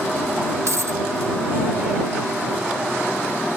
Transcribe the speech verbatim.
(no speech)